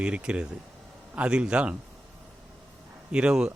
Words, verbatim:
இருக்கிறது. அதில்தான் இரவு